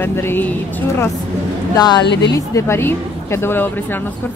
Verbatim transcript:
prendere i churros dalle Délices de Paris che dove l'avevo presi l'anno scorso